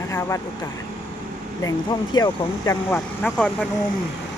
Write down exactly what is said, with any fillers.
นะคะวัดโอกาสแหล่งท่องเที่ยวของจังหวัดนครพนม